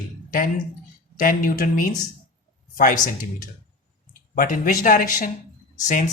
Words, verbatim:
ten, ten Newton means five centimeter. But in which direction? Since